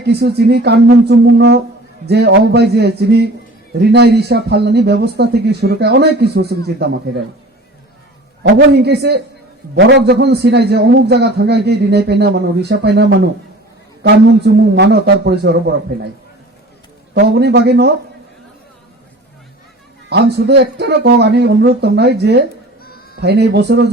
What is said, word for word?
কিছু চিনি কানমুন চুমুন যে অবাই যে চিনি রিনাই রিসা ফালনানি ব্যবস্থা থেকে শুরু করে অনেক কিছু চিন্তা মাথায় দেয় অবহিংকেছে বরক যখন সিনাই যে অমুক জায়গা থাকায় গিয়ে রিনাই পাই না মানো রিসা পাই না মানো কানমুন চুমুং মানো তার পরিচয় বরফ ফেলাই তো অবনি বাকি ন আমি শুধু একটা কম আমি অনুরোধ তোমরাই যে ফাইনাই বছর